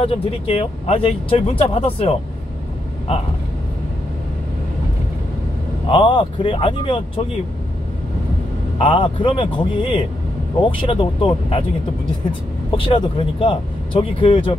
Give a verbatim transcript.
좀 드릴게요. 아, 저희, 저희 문자 받았어요. 아, 아 그래. 아니면 저기, 아 그러면 거기 혹시라도 또 나중에 또 문제 될지 혹시라도 그러니까 저기 그 저